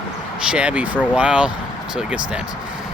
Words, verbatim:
shabby for a while until it gets that